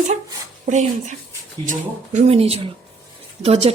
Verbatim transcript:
থাক, ওরাই থাক, রুমে নিয়ে চলো, দরজা